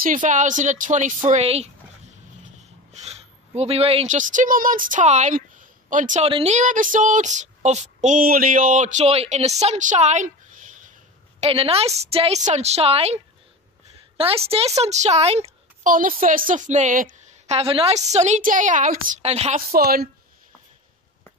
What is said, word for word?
two thousand twenty-three will be ready in just two more months' time until the new episodes of All Your Joy in the Sunshine, in a nice day sunshine, nice day sunshine on the first of May. Have a nice sunny day out and have fun.